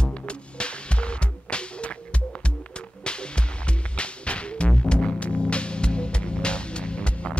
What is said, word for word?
(no speech)